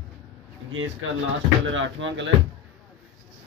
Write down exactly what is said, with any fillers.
ये इसका last colour आठवां कलर